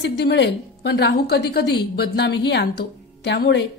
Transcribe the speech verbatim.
सिद्धी मिळेल, पण राहू कधी कधी बदनामीही आणतो. त्यामुळे